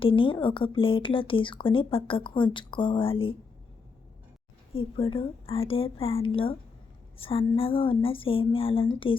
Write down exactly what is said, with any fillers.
వీటిని ఒక ప్లేట్లో తీసుకొని పక్కకు ఉంచుకోవాలి. ఇప్పుడు అదే ప్యాన్లో సన్నగా ఉన్న సేమియాలను తీసు